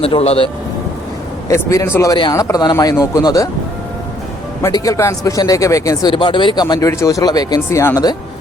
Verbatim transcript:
ുള്ളത് experience ഉള്ളവരെയാണ് പ്രധാനമായും നോക്കുന്നത്. Medical ട്രാൻസ്മിഷൻ്റെയൊക്കെ vacancy ഒരുപാട് പേര് കമൻറ്റ് വഴി ചോദിച്ചിട്ടുള്ള വേക്കൻസിയാണത്.